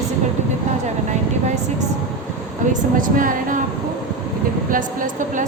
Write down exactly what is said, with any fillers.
Equal to कितना हो जाएगा नाइन्टी बाई सिक्स। अभी समझ में आ रहा है ना आपको? देखो प्लस प्लस तो प्लस